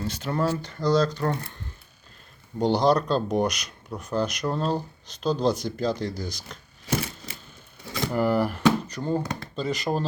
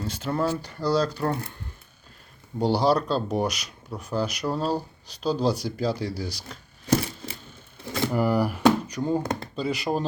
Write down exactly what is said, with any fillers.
Інструмент електро. Болгарка Bosch Professional, сто двадцять п'ятий диск. Чому перейшов на